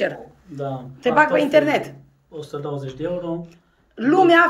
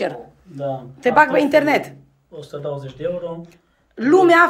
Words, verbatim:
Da. Te bag pe internet. o sută douăzeci de euro. Lumea